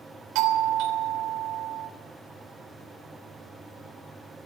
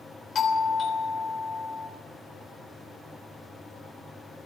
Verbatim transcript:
(no speech)